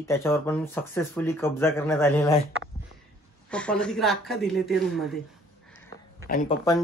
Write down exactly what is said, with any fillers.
त्याच्यावर पण सक्सेसफुली कब्जा करण्यात आलेला आहे. पप्पाला तिकडे अख्खा दिले ते रूम मध्ये आणि पप्पा